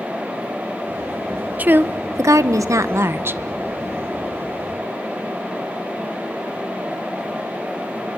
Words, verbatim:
True, the garden is not large.